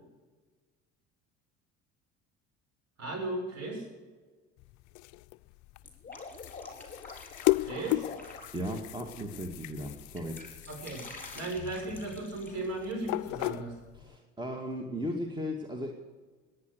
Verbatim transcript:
Hallo, Chris? Chris? Ja, ach, du bist wieder. Sorry. Okay. Nein, ich weiß nicht, was du zum Thema Musicals zu sagen hast. Ähm, Musicals, also